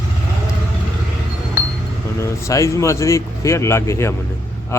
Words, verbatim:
અને સાઈઝમાં જરીક ફેર લાગે છે મને.